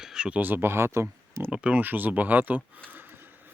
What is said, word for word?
що то забагато. Ну, напевно, що забагато.